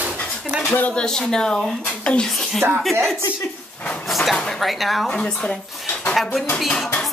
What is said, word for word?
Little does she know. I'm just kidding. Stop it. Stop it right now. I'm just kidding. I wouldn't be